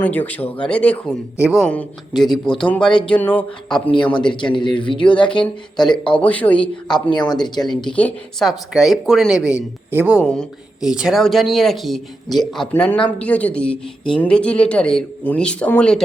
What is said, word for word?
মনোযোগ সহকারে দেখুন এবং যদি প্রথমবারের জন্য আপনি আমাদের চ্যানেলের ভিডিও দেখেন তাহলে অবশ্যই আপনি আমাদের চ্যানেলটিকে সাবস্ক্রাইব করে নেবেন। এবং এছাড়াও জানিয়ে রাখি যে আপনার নামটিও যদি ইংরেজি লেটারের উনিশতম লেটার